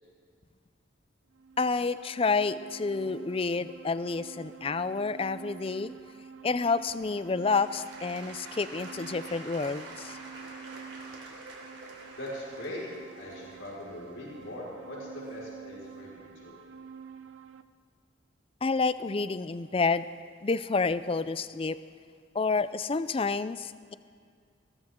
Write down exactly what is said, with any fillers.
I try to read at least an hour every day. It helps me relax and escape into different worlds. That's great. I should probably read more. What's the best place for you to read? I like reading in bed before I go to sleep, or sometimes